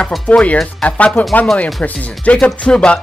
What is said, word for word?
for four years at five point one million precision. Jacob Trouba